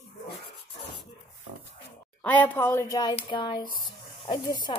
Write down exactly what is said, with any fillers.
I apologize, guys. I just